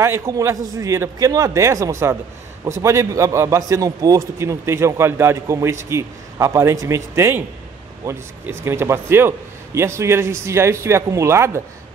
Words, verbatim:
acumular essa sujeira, porque numa dessa, moçada, você pode abastecer num posto que não esteja uma qualidade como esse que aparentemente tem, onde esse cliente abasteceu, e a sujeira, se já estiver acumulada,